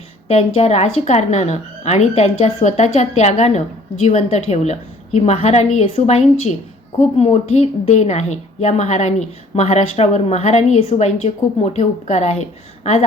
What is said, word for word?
त्यांच्या राजकारणानं आणि त्यांच्या स्वतःच्या त्यागानं जिवंत ठेवलं. ही महाराणी येसूबाईंची खूप मोठी देण आहे. या महाराणी महाराष्ट्रावर महाराणी येसूबाईंचे खूप मोठे उपकार आहेत. आज